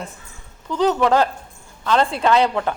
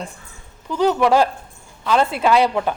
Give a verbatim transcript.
புது புடவை அலசி காய போட்டோம்.